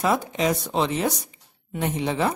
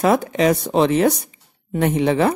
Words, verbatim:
साथ एस और एस नहीं लगा